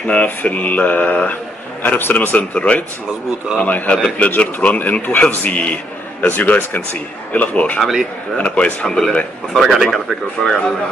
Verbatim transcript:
احنا في Arab Cinema Center, right? مظبوط اه. And I had the pleasure to run into حفظي as you guys can see. ايه الاخبار؟ عامل ايه؟ انا كويس الحمد لله. بتفرج عليك على فكره، بتفرج على